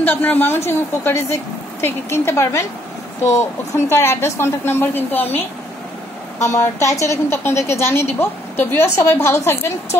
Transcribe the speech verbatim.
আপনারা ময়মনসিংহ কোকারিজে থেকে কিনতে পারবেন। তো ওখানকার অ্যাড্রেস কন্ট্যাক্ট নাম্বার কিন্তু আমি আমার টাইটেলে কিন্তু আপনাদেরকে জানিয়ে দিব। তো ভিউয়ার্স সবাই ভালো থাকবেন।